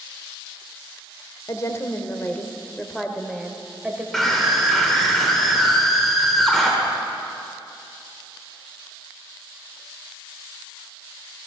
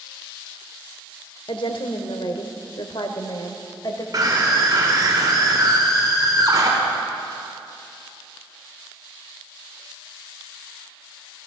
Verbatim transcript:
"A gentleman, m'lady," replied the man, "a diplomate."